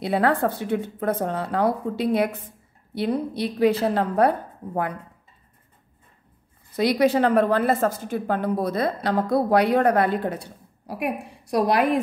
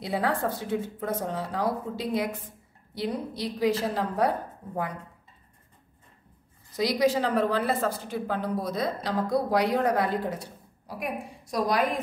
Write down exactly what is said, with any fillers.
இல்லைனா சப்ஸ்டிடியூட் கூட சொல்லலாம். now putting x in equation number one. so equation number one ல substitute பண்ணும்போது நமக்கு y ஓட வேல்யூ கிடைச்சிடும். okay so y is